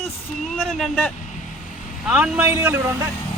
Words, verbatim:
സുന്ദരൻ രണ്ട് ആൺമയിലുകൾ ഇവിടെ ഉണ്ട്.